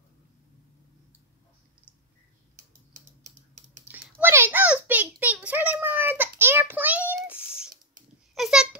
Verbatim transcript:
What are those big things? Are they more the airplanes? Is that